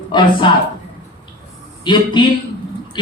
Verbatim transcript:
और सात, ये तीन